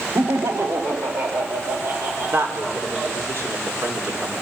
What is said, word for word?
That now is a difficult friend of the camera.